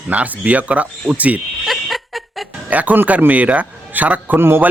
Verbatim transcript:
Nurse বিয়ে করা উচিত। এখনকার মেয়েরা সারাক্ষণ মোবাইল